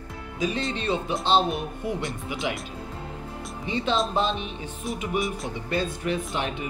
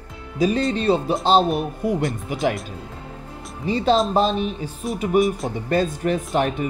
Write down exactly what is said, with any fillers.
The lady of the hour who wins the title. Neeta Ambani is suitable for the best dressed title